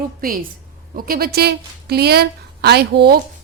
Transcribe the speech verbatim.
Rupees. Okay बच्चे, clear? I hope